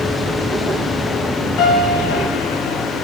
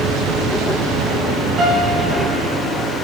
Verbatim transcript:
(no speech)